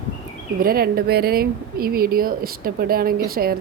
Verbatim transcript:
ഇവരെ രണ്ടുപേരെയും ഈ വീഡിയോ ഇഷ്ടപ്പെടുകയാണെങ്കിൽ ഷെയർ